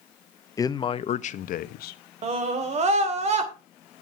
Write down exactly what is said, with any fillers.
In my urchin days.